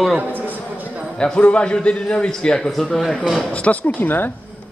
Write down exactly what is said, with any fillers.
Já furt uvážu ty dynamicky, jako co to jako... Slesknutí, ne?